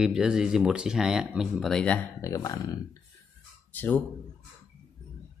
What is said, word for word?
giữa G một C hai á, mình vào đây ra để các bạn setup